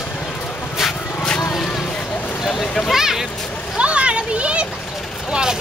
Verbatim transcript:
هو عربيين